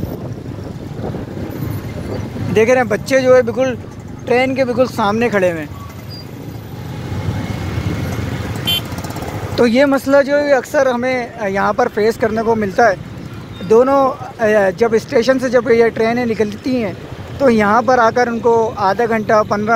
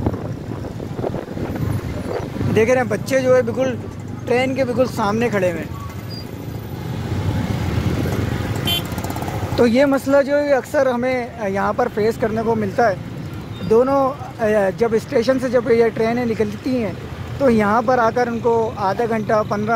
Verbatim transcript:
देख रहे हैं बच्चे जो है बिल्कुल ट्रेन के बिल्कुल सामने खड़े हुए हैं। तो ये मसला जो है अक्सर हमें यहाँ पर फेस करने को मिलता है। दोनों जब स्टेशन से जब ये ट्रेनें निकलती हैं तो यहाँ पर आकर उनको आधा घंटा पंद्रह